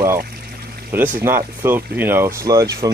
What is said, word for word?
well. So this is not filter, you know, sludge from